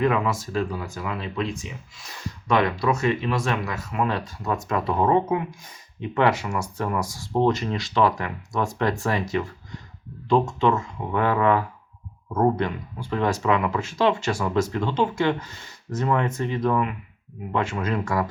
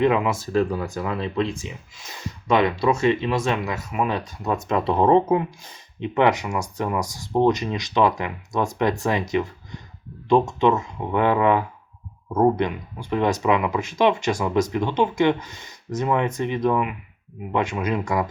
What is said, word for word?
Віра в нас йде до Національної поліції. Далі, трохи іноземних монет двадцять п'ятого року. І перше у нас це у нас Сполучені Штати, двадцять п'ять центів. Доктор Вера Рубін. Ну, сподіваюсь, правильно прочитав. Чесно, без підготовки знімаю це відео. Бачимо, жінка